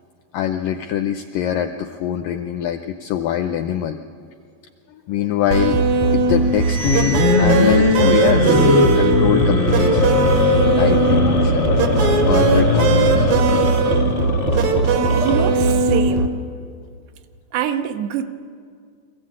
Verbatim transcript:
I'll literally stare at the phone ringing like it's a wild animal. Meanwhile, if they text me, I'm like, oh yes, controlled communication, typed emotion, perfect combination. You know, same. And good